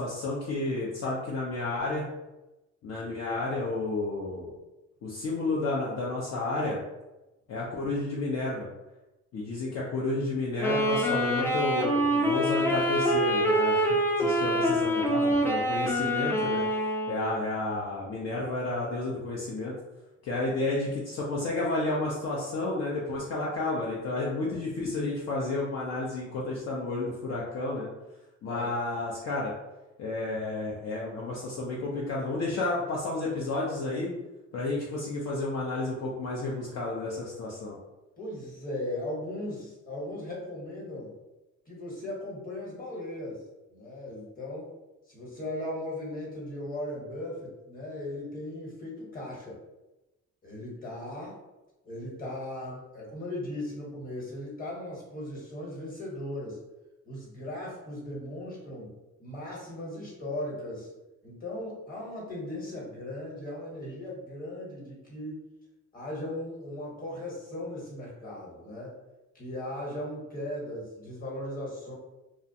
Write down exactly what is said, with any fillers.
Situação que sabe que na minha área, na minha área, o, o símbolo da, da nossa área é a coruja de Minerva. E dizem que a coruja de Minerva ela só levanta voos ao entardecer, né? Vocês já vocês sabem o conhecimento, né? É a, é a Minerva era a deusa do conhecimento, que é a ideia de que tu só consegue avaliar uma situação, né, depois que ela acaba, né? Então é muito difícil a gente fazer uma análise enquanto a gente está no olho do furacão, né? Mas, cara, é, é uma situação bem complicada. Vamos deixar passar os episódios aí para a gente conseguir fazer uma análise um pouco mais rebuscada dessa situação. Pois é, alguns, alguns recomendam que você acompanhe as baleias, né? Então, se você olhar o movimento de Warren Buffett, né, ele tem feito caixa. Ele tá, ele tá, é como ele disse no começo, ele está nas posições vencedoras. Os gráficos demonstram máximas históricas. Então, há uma tendência grande, há uma energia grande de que haja um- uma correção nesse mercado, né? Que hajam quedas, desvalorizações,